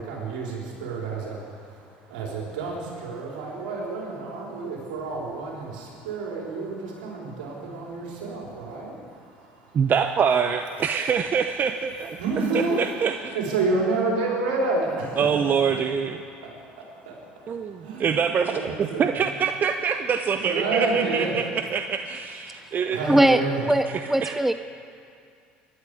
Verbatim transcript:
kind of using Spirit as a as a dumpster. It's like, well, no, if we're all one in Spirit, you were just kind of dumping on yourself, right? That part. And so you'll never get rid of it. Oh, Lordy. Is that part? That's so funny. It, it, what, what, what's really